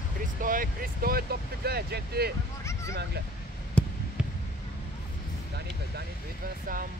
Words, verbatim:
Christoi, Christoi, top to gledaj, Jetty. Uzim Angle. Danito, Danito, idva sam.